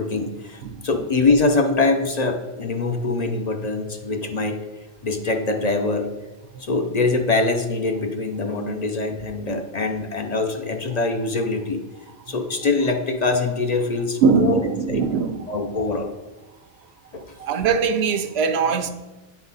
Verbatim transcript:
working. So E Vs are sometimes uh, remove too many buttons, which might distract the driver. So there is a balance needed between the modern design and uh, and and also also the usability. So still, electric cars interior feels more exciting o- overall. Another thing is a noise